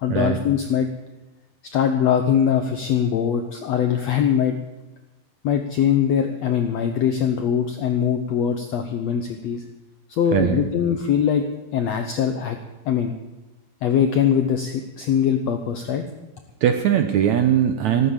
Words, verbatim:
or Right. dolphins might start blocking the fishing boats, or elephant might might change their I mean migration routes and move towards the human cities. So Right. everything feel like a natural act. I mean awaken with the si- single purpose, right? Definitely, and and